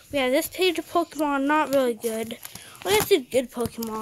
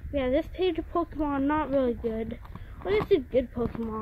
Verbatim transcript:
Yeah, this page of Pokemon, not really good. Well, it's a good Pokemon.